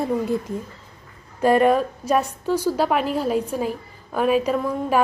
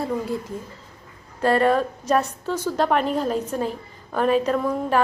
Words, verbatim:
घालून घेते. तर जास्तसुद्धा पाणी घालायचं नाही, नाहीतर मग डाळ